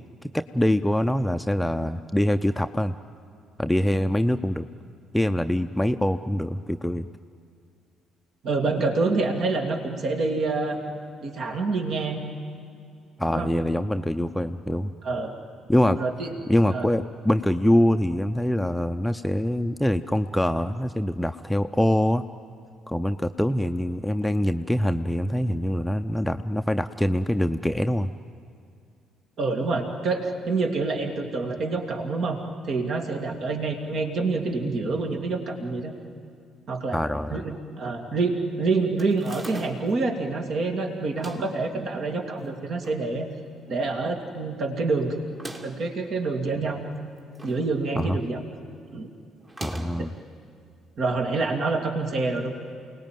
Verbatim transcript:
cái cách đi của nó là sẽ là đi theo chữ thập á anh, và đi theo mấy nước cũng được, với em là đi mấy ô cũng được, kiểu kiểu vậy. Ở bên cờ tướng thì anh thấy là nó cũng sẽ đi ờ, đi thẳng đi ngang, đúng Ờ vậy là không? giống bên cờ vua của em, hiểu. Ờ, nhưng mà rồi tiếp nhưng mà của em, ờ, bên cờ vua thì em thấy là nó sẽ, cái này con cờ nó sẽ được đặt theo ô á, còn bên cờ tướng thì như em đang nhìn cái hình thì em thấy hình như là nó nó đặt nó phải đặt trên những cái đường kẻ đúng không? ừ đúng rồi, cái giống như kiểu là em tưởng tượng là cái dấu cộng đúng không, thì nó sẽ đặt ở ngay ngay giống như cái điểm giữa của những cái dấu cộng vậy đó, hoặc là À rồi. ri- ờ, riêng riêng riêng ở cái hàng cuối á, thì nó sẽ nó, vì nó không có thể cái tạo ra dấu cộng được thì nó sẽ để để ở từng cái đường, từng cái cái cái đường giao nhau giữa đường ngang cái Ờ. đường dọc. Ừ. Ờ. Rồi hồi nãy là anh nói là có con xe rồi đúng không?